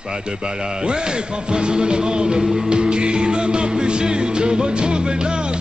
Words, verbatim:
Pas de balade. Ouais, parfois je me demande qui va m'empêcher de retrouver la